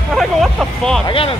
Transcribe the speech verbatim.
I go, what the fuck? I gotta